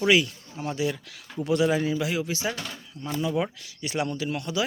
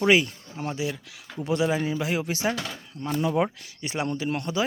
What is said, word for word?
চাঁদপুরেই আমাদের উপজেলা নির্বাহী অফিসার মান্যবর ইসলাম উদ্দিন মহোদয়